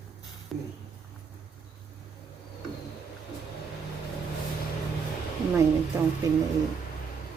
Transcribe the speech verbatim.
ไม่ไม่ต้องเป็นไอ้